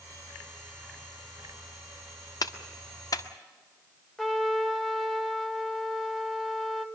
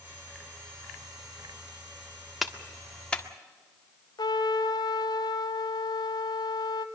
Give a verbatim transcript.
(no speech)